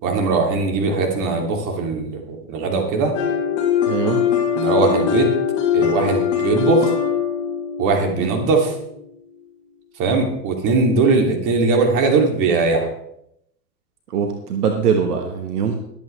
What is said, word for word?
واحنا مروحين نجيب الحاجات اللي هنطبخها في ال- الغدا وكده. اه. نروح البيت، واحد بيطبخ وواحد بينظف، فاهم؟ واتنين دول الاتنين اللي جابوا الحاجة دول بيريحوا. وبتبدلوا بقى يعني يوم